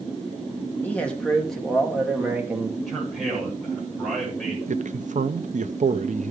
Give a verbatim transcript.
He has proved to all other American... Turn pale at that. Brian May. It confirmed the authority